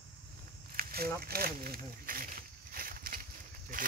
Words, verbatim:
รับแค่คนนี้